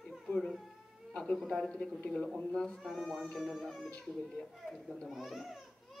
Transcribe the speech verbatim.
ഇപ്പോഴും അക്കൾ കൊട്ടാരത്തിലെ കുട്ടികൾ ഒന്നാം സ്ഥാനം വാങ്ങിക്കണമെന്ന് അമ്മച്ചിക്ക് വലിയ നിർബന്ധമായിരുന്നു.